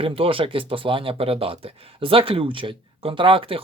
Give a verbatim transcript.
крім того, що якесь послання передати. Заключать контракти